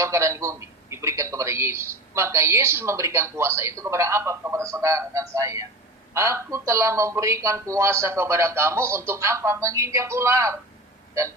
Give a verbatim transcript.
keadaanku diberikan kepada Yesus. Maka Yesus memberikan kuasa itu kepada apa? Kepada saudara dan saya. Aku telah memberikan kuasa kepada kamu untuk apa? Menginjak ular. Dan